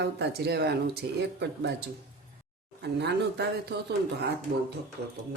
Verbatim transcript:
આવતા જ રહેવાનું છે એક જ બાજુ. આ નાનો તાવેથો હતો ને તો હાથ બહુ થતો હતો.